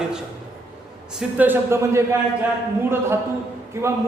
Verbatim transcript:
शब्द. सिद्ध शब्द म्हणजे काय, ज्यात मूळ धातू किंवा